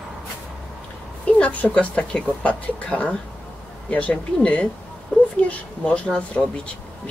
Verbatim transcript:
I na przykład z takiego patyka jarzębiny również można zrobić